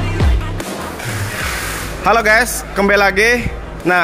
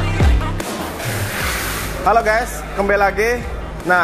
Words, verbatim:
Halo guys, kembali lagi. Nah,